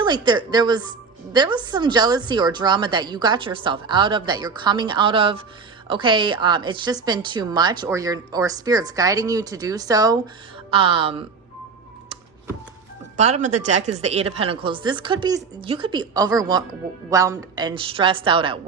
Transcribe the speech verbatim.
like there there was there was some jealousy or drama that you got yourself out of, that you're coming out of. Okay, um, it's just been too much, or your or Spirit's guiding you to do so. Um, bottom of the deck is the Eight of Pentacles. This could be, you could be overwhelmed and stressed out at work.